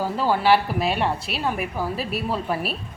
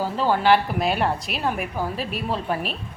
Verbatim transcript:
வந்து ஒன் ஹவருக்கு மேலே ஆச்சு. நம்ம இப்போ வந்து டிமோல் பண்ணி